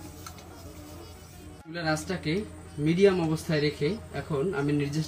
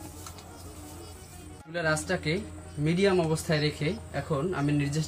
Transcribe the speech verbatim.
চুলার আঁচটাকে মিডিয়াম অবস্থায় রেখে এখন আমি নির্দেশ